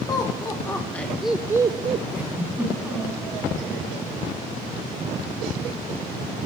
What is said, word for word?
(no speech)